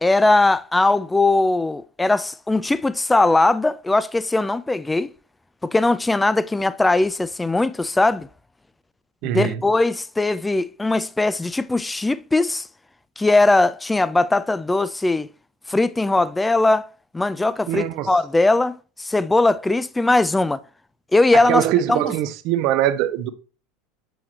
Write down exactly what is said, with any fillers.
Era algo. Era um tipo de salada. Eu acho que esse eu não peguei, porque não tinha nada que me atraísse assim muito, sabe? Uhum. Depois teve uma espécie de tipo chips, que era, tinha batata doce frita em rodela, mandioca frita em Nossa, rodela, cebola crisp e mais uma. Eu e ela, nós aquelas que eles botam em pegamos. cima, né? da- Do,